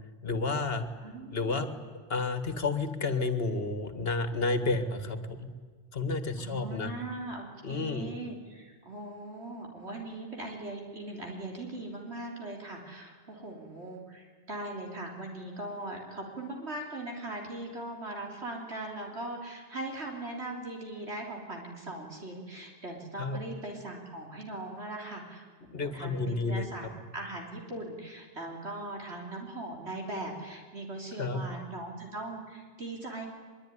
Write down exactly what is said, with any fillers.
หรือว่า หรือว่า อ่า ที่เขาฮิตกันในหมู่นา นายแบบอะครับผม เขาน่าจะอ๋อ ชอบนะ โอเค อืม อ๋อ โอ้ อันนี้เป็นไอเดีย อีกหนึ่งไอเดียที่ดีมาก ๆ เลยค่ะ โอ้โฮ ได้เลยค่ะ วันนี้ก็ขอบคุณมาก ๆ เลยนะคะ ที่ก็มารับฟังกัน แล้วก็ให้คำแนะนำดี ๆ ได้ของขวัญถึง สอง ชิ้น เดี๋ยวจะตค้องรับ รีบไปสั่งของให้น้องแล้วล่ะค่ะ โอ้โฮ ทด้วยควาั้งนมยินิตยสาเลยครร ับ อาหารญี่ปุ่น แล้วก็ทั้งน้ำหอมนายแบบ นี่ก็เชืค่อรับ ว่าน้องจะต้องดีใจ